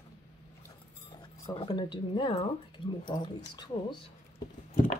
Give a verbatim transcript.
So what we're going to do now, I can move all these tools.